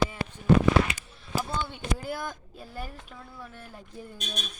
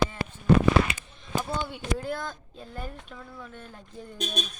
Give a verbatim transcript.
അപ്പോൾ വീഡിയോ എല്ലാവരും ഇഷ്ടപ്പെടുന്നതുകൊണ്ട് ലൈക്ക് ചെയ്ത്